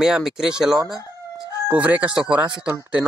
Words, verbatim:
Μια μικρή χελώνα που βρήκα στο χωράφι των πτηνών.